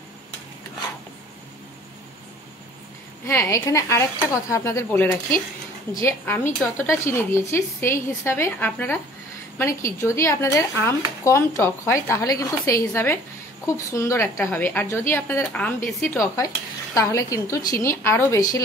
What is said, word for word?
হ্যাঁ, এখানে আরেকটা কথা আপনাদের বলে রাখি যে আমি যতটা চিনি দিয়েছি সেই হিসাবে আপনারা মানে কি যদি আপনাদের আম কম টক হয় তাহলে কিন্তু সেই হিসাবে খুব সুন্দর একটা হবে, আর যদি আপনাদের আম বেশি টক হয় তাহলে কিন্তু চিনি আরও বেশি